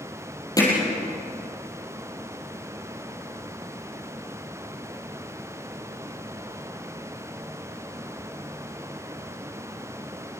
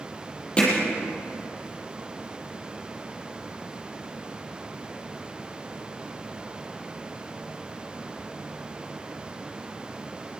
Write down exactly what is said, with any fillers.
(no speech)